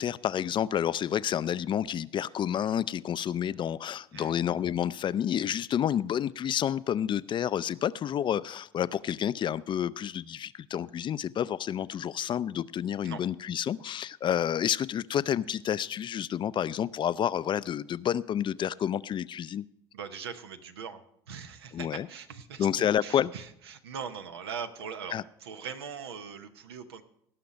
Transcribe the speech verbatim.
terre, par exemple, alors c'est vrai que c'est un aliment qui est hyper commun, qui est consommé dans dans énormément de familles et justement une bonne cuisson de pommes de terre, heu, c'est pas toujours, heu, voilà, pour quelqu'un qui a un peu plus de difficultés en cuisine, c'est pas forcément toujours simple d'obtenir une Non. bonne cuisson. Heu, est-ce que te toi, tu as une petite astuce justement, par exemple, pour avoir, heu, voilà, de de bonnes pommes de terre? Comment tu les cuisines? Bah, déjà, il faut mettre du beurre, hein. Ouais, donc c'est à la poêle? Non, non, non, là, pour là alors, Ah, pour vraiment, heu, le poulet aux pommes